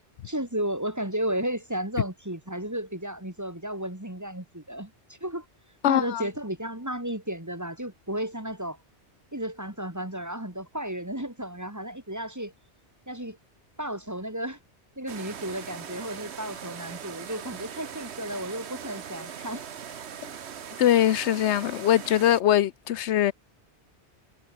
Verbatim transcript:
确实我我感觉我也会喜欢这种题材，就是比较你说比较温馨这样子的，就它的节奏比较慢一点的吧，就不会像那种一直反转反转，然后很多坏人的那种，然后好像一直要去要去报仇那个那个女主的感觉，或者是报仇男主，我就感觉太竞争了，我又不是很喜欢看。对，是这样的。我觉得我就是